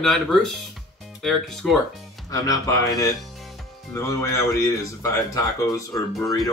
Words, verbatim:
Nine to Bruce. Eric, your score. I'm not buying it. The only way I would eat it is if I had tacos or burritos.